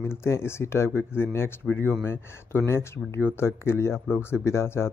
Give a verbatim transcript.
मिलते हैं इसी टाइप के किसी नेक्स्ट वीडियो में। तो नेक्स्ट वीडियो तक के लिए आप लोग से विदा चाहते हैं।